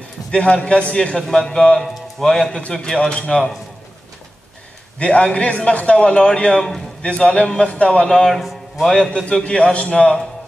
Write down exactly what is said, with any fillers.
دی هر کسی خدمتگار و آیت بچوکی آشنا دی انگریز مخت ولاریم دی ظالم مخت ولار و آیت بچوکی آشنا